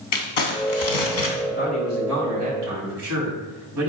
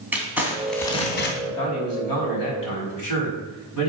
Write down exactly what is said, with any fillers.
thought it was a goner that time for sure. But